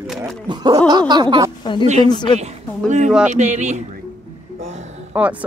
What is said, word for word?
Yeah. I do things with lube you up. Baby. Oh, it's so